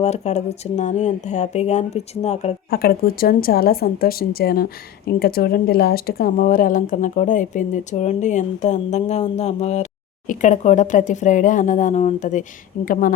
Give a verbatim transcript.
వరకు అక్కడ కూర్చున్నాను. ఎంత హ్యాపీగా అనిపించిందో అక్కడ అక్కడ కూర్చొని చాలా సంతోషించాను. ఇంకా చూడండి లాస్ట్కి అమ్మవారి అలంకరణ కూడా అయిపోయింది. చూడండి ఎంత అందంగా ఉందో అమ్మవారు. ఇక్కడ కూడా ప్రతి ఫ్రైడే అన్నదానం ఉంటుంది. ఇంకా మన